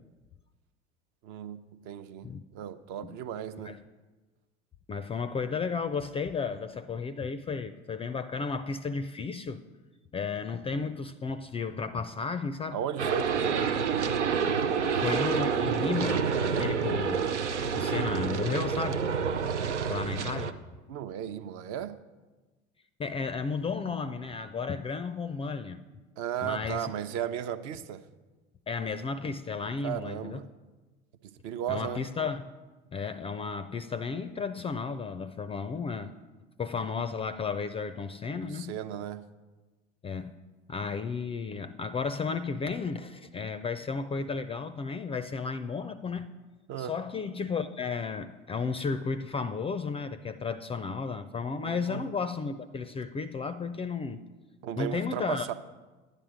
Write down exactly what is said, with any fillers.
Hum, entendi. Não, top demais, né? Mas foi uma corrida legal, gostei da- dessa corrida aí, foi, foi bem bacana, uma pista difícil, é, não tem muitos pontos de ultrapassagem, sabe? Aonde foi? Foi no Imola, aquele que o Senna morreu, sabe? Lá na Itália. Não é Imola, é? É, é, é, mudou o nome, né? Agora é Gran Romagna, Ah, tá, mas mas é a mesma pista? é a mesma pista, é lá em Imola, entendeu? Caramba, a pista é É perigosa, uma né? pista, é, é uma pista bem tradicional da, da Fórmula Um, é. Ficou famosa lá aquela vez o Ayrton Senna, Do né? Senna, né? Aí, agora semana que vem é, vai ser uma corrida legal também, vai ser lá em Mônaco, né? Só Ah, que, tipo, é, é um circuito famoso, né? Que é tradicional da Fórmula um, mas eu não uhum. gosto muito daquele circuito lá porque não, Não tem não tem muita muita. ultrapassagem.